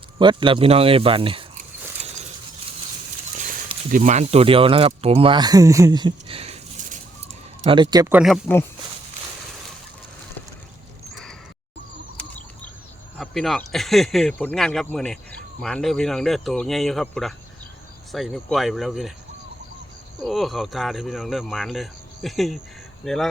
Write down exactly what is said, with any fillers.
เบิดแล้วพี่น้องเอ้ยบ้านนี่ดิมันตัวเดียวนะครับผมว่าเอาได้เก็บก่อนครับครับพี่น้องผลงานครับมือนี่หมานเด้อพี่น้องเด้อตัวใหญ่อยู่ครับปุ๊ดะใส่นิ้วก้อยไปแล้วพี่นี่โอ้เขาตาเด้อพี่น้องเด้อหมานเด้อเดี๋ยว